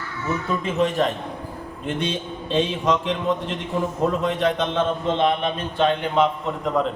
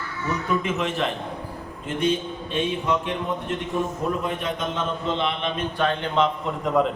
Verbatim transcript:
ভুল ত্রুটি হয়ে যায়, যদি এই হকের মধ্যে যদি কোনো ভুল হয়ে যায় তা আল্লাহ রাব্বুল আলামিন চাইলে মাফ করতে পারেন।